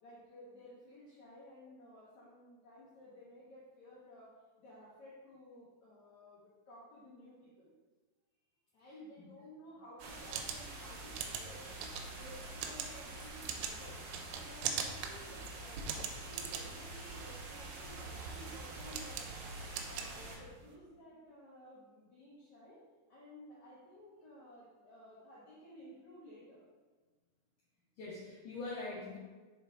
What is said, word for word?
like uh, they'll feel shy, and uh, sometimes uh, they may get fear, uh, they are afraid to uh, talk to the new people, and they don't know how to talk to the new people. They, they feel they are being judged. And uh, one thing uh, I see every person every person uh, uh, they face that uh, being shy, and I think uh, uh, uh, they can improve later. Yes, you are right.